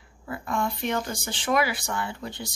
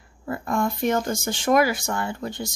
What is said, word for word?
uh, field is the shorter side, which is